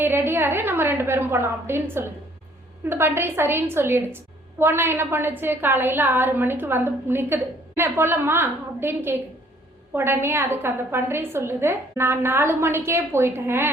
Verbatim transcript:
ரெடியாரு, நம்ம ரெண்டு பேரும் போகலாம் அப்படின்னு சொல்லுது. இந்த பன்றி சரின்னு சொல்லிடுச்சு. போனா என்ன பண்ணுச்சு, காலையில் ஆறு மணிக்கு வந்து நிற்குது. என்ன போகலாமா அப்படின்னு கேட்குது. உடனே அதுக்கு அந்த பன்றி சொல்லுது, நான் நாலு மணிக்கே போயிட்டேன்,